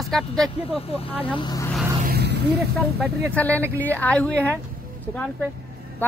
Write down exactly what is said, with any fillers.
नमस्कार, तो देखिए दोस्तों, आज हम ई रिक्शा बैटरी रिक्शा लेने के लिए आए हुए हैं दुकान पे।